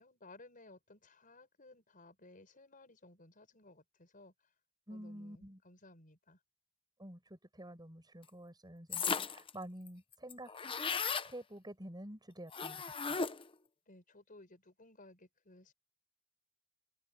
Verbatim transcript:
어 나름의 어떤 작은 답의 실마리 정도는 찾은 것 같아서 어 너무 음. 감사합니다. 어 저도 대화 너무 즐거웠어요. 선생님. 많이 생각하게 해 보게 되는 주제였던 것 같아요. 네 저도 이제 누군가에게 그 시